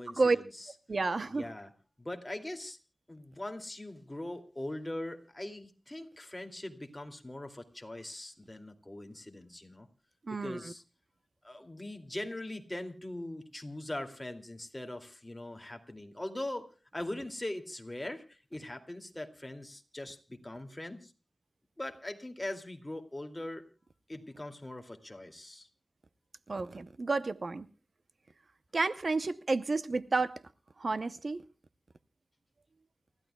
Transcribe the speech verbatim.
Going, yeah. Yeah, but I guess once you grow older, I think friendship becomes more of a choice than a coincidence, you know, Mm, because uh, we generally tend to choose our friends instead of, you know, happening. Although I wouldn't say it's rare, it happens that friends just become friends. But I think as we grow older, it becomes more of a choice. okay, got your point. Can friendship exist without honesty?